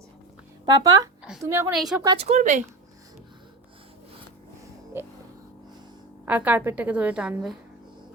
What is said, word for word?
পাপা তুমি এখন এইসব কাজ করবে আর কার্পেটটাকে ধরে টানবে।